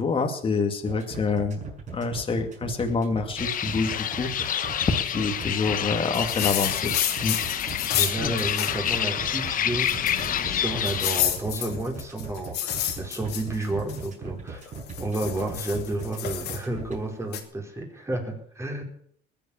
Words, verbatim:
Hein, c'est vrai que c'est un, un, seg un segment de marché qui bouge beaucoup, qui est toujours euh, en train d'avancer. Mm. Et là, notamment la petite de dans, dans un mois, qui sont dans la sur début juin. Donc, on va voir, j'ai hâte de voir euh, comment ça va se passer.